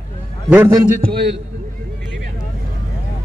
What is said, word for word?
Gordon Joel